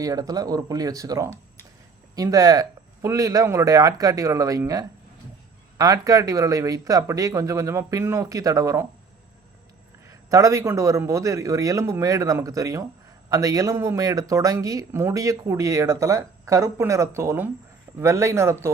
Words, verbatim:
இடத்துல ஒரு புள்ளி வச்சுக்கிறோம். இந்த புள்ளியில் உங்களுடைய ஆட்காட்டி விரலை வைங்க. ஆட்காட்டி விரலை வைத்து அப்படியே கொஞ்சம் கொஞ்சமாக பின்னோக்கி தடவுறோம். தடவி கொண்டு வரும்போது ஒரு எலும்பு மேடு நமக்கு தெரியும். அந்த எலும்பு மேடு தொடங்கி முடியக்கூடிய இடத்துல கருப்பு நிறத்தோலும் வெள்ளை நிறத்தோலும்